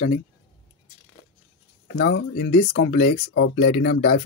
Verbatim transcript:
understanding. Now in this complex of platinum diphenol